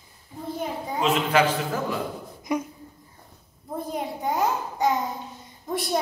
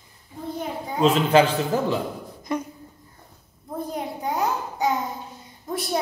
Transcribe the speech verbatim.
Bu yerdə özünü tanıştırdı bular. Bu yerdə e, bu şey